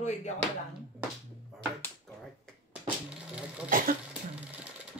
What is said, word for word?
Rồi đeo vào đắng. Correct, correct. Correct, correct.